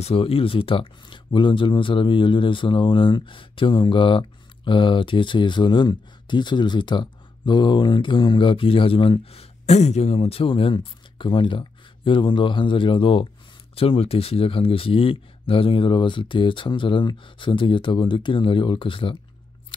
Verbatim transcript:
그래서 이길 수 있다. 물론 젊은 사람이 연륜에서 나오는 경험과 어, 대처에서는 뒤처질 수 있다. 노하우는 경험과 비례하지만 경험은 채우면 그만이다. 여러분도 한 살이라도 젊을 때 시작한 것이 나중에 돌아봤을 때 참 잘한 선택이었다고 느끼는 날이 올 것이다.